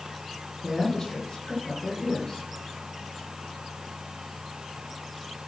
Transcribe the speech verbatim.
The magistrates prick up their ears.